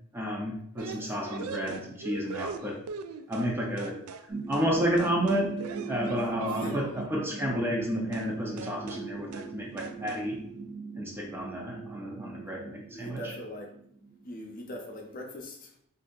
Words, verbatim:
Um, put some sauce on the bread, some cheese, and I'll put, I'll make like a, almost like an omelet, uh, but I'll, I'll put, I'll put scrambled eggs in the pan and put some sausage in there with it to make like a patty and stick it on the, on the, on the bread and make a sandwich. You eat that for like, you eat that for like breakfast?